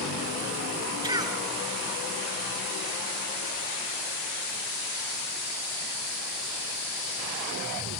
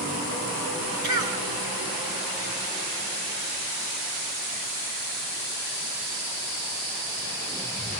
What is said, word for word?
(no speech)